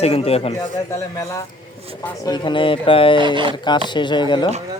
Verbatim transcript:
কিন্তু এখন এখানে প্রায় কাজ শেষ হয়ে গেল।